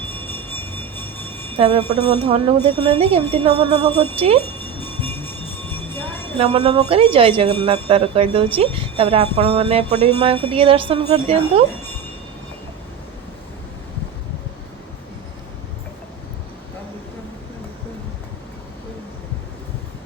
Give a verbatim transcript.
ତାପରେ ଏପଟେ ମୋ ଧନକୁ ଦେଖୁନାହାନ୍ତି କେମିତି ନମ ନମ କରୁଛି। ନମ ନମ କରି ଜୟ ଜଗନ୍ନାଥ ତାର କହିଦେଉଛି। ତାପରେ ଆପଣମାନେ ଏପଟେ ବି ମାଆଙ୍କୁ ଟିକେ ଦର୍ଶନ କରିଦିଅନ୍ତୁ।